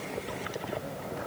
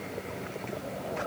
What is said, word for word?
(no speech)